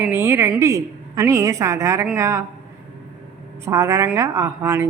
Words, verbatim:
రండి అని సాధారణంగా సాధారణంగా ఆహ్వానించారు.